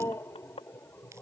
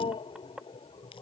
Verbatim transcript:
(no speech)